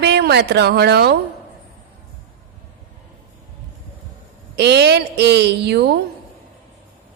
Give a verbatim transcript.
બે માં ત્રણવ, N A you